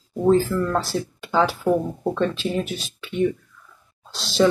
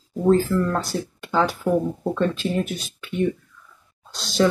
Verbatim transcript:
with a massive platform who continue to spew